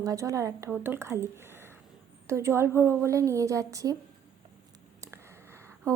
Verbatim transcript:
গঙ্গা জল আর একটা বোতল খালি। তো জল ভরবো বলে নিয়ে যাচ্ছি। ও